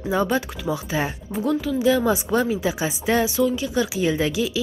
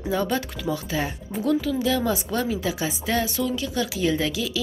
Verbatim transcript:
navbat kutmoqda. Bugun tunda Moskva mintaqasida so'nggi qirq yildagi